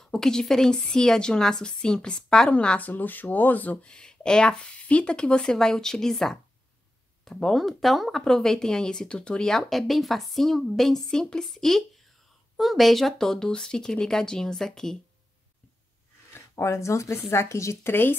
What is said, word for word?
O que diferencia de um laço simples para um laço luxuoso é a fita que você vai utilizar, tá bom? Então, aproveitem aí esse tutorial, é bem facinho, bem simples e um beijo a todos, fiquem ligadinhos aqui. Olha, nós vamos precisar aqui de três